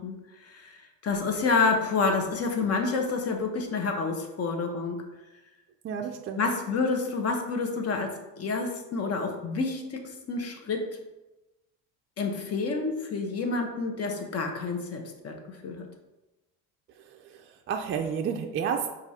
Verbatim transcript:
Das ist ja boah, das ist ja für manche ist das ja wirklich 'ne Herausforderung. Ja, das stimmt. Was würdest du was würdest du da als ersten oder auch wichtigsten Schritt empfehlen für jemanden, der so gar kein Selbstwertgefühl hat? Ach herrje, den erst